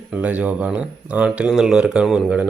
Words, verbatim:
ഉള്ള ജോബാണ്. നാട്ടിൽ നിന്നുള്ളവർക്കാണ് മുൻഗണന.